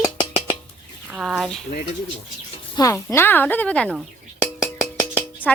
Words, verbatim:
আর হ্যাঁ না ওটা দেবে কেন